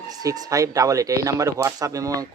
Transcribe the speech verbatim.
six five double eight এই নাম্বারে WhatsApp এবং